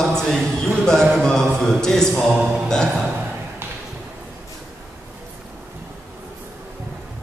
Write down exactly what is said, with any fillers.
Jule Berghammer für T S V Bergheim.